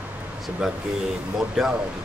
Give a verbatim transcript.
sebagai modal di